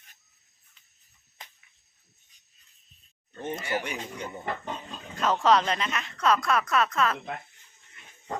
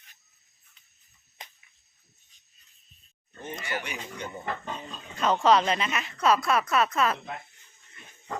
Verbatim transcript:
เขาไปเองเพื่อนเนาะเขาขอกแล้วนะคะขอกขอกขอกขอก